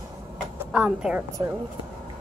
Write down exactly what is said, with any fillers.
Um, parrot too.